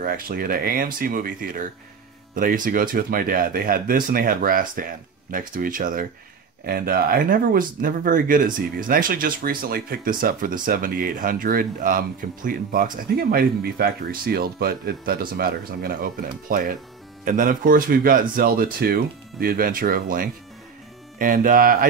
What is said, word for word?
actually, at an A M C movie theater that I used to go to with my dad. They had this and they had Rastan next to each other. And uh, I never was never very good at Z Vs. And I actually just recently picked this up for the seventy-eight hundred, um, complete in box. I think it might even be factory sealed, but it, that doesn't matter because I'm going to open it and play it. And then, of course, we've got Zelda two, The Adventure of Link. And uh, I